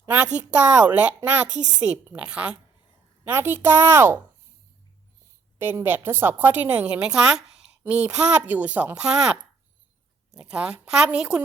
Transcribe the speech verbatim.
หน้าที่เก้าและหน้าที่สิบนะคะหน้าที่เก้าเป็นแบบทดสอบข้อที่หนึ่งเห็นไหมคะมีภาพอยู่สองภาพนะคะภาพนี้คุณ